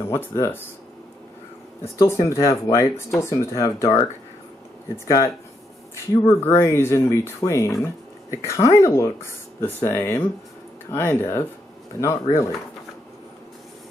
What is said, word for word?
And what's this? It still seems to have white, it still seems to have dark. It's got fewer grays in between. It kind of looks the same, kind of, but not really.